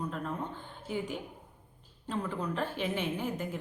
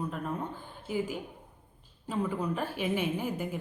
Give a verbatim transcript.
ಮುಟ್ಕೊಂಡ್ರೆ ನಾವು ಈ ರೀತಿ ನಾವು ಮುಟ್ಕೊಂಡ್ರೆ ಎಣ್ಣೆ ಎಣ್ಣೆ ಇದ್ದಂಗೆ